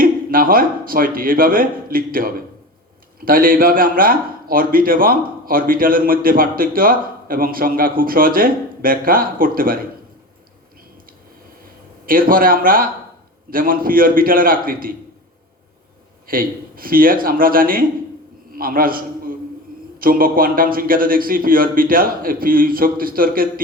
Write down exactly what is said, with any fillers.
না হয় ছয়টি, এইভাবে লিখতে হবে। তাহলে এইভাবে আমরা অরবিট এবং অরবিটালের মধ্যে পার্থক্য এবং সংজ্ঞা খুব সহজে ব্যাখ্যা করতে পারি। এরপরে আমরা যেমন পি অরবিটালের আকৃতি, এই পি এক্স আমরা জানি, আমরা চৌম্বক কোয়ান্টাম সংখ্যাতে দেখছি পি অরবিটাল পি শক্তি স্তরকে